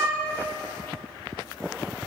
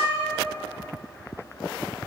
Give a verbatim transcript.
(no speech)